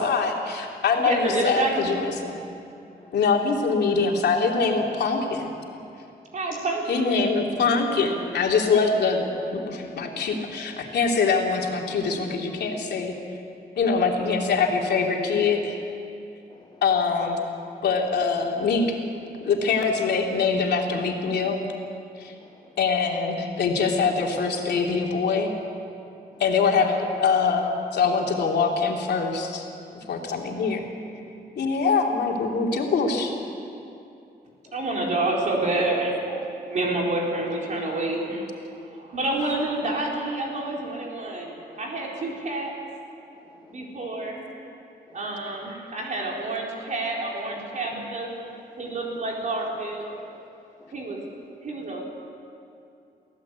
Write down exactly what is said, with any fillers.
Hi, I know you said because you was no, he's in the medium side. His name is Pumpkin. How's Pumpkin? His name is Pumpkin. I just like the my cute. I can't say that one's my cutest one because you can't say, you know, like you can't say have your favorite kid. Um, but uh, Meek, the parents made, named him after Meek Mill, and they just had their first baby, a boy, and they were having. Uh, so I went to go walk him first before coming here. Yeah, my little Jules. I want a dog so bad. Me and my boyfriend, we trying to wait. But I want a dog. I've always wanted one. I had two cats before. Um, I had an orange cat, an orange cat. He looked like Garfield. He was, he was a